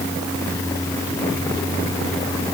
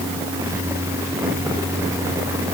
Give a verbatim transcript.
(no speech)